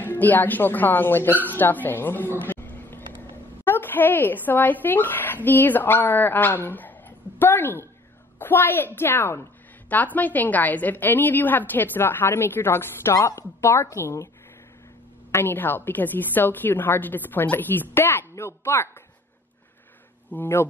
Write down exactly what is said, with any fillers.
the actual Kong with the stuffing. Okay, so I think these are, um, Bernie, quiet down. That's my thing, guys. If any of you have tips about how to make your dog stop barking, I need help because he's so cute and hard to discipline, but he's bad. No bark. No